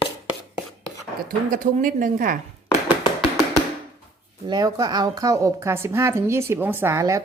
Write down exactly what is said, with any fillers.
กระทุ้งกระทุ้งนิดนึงค่ะแล้วก็เอาเข้าอบค่ะ สิบห้าถึงยี่สิบ องศาแล้ว